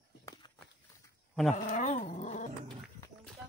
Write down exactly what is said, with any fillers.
Mana?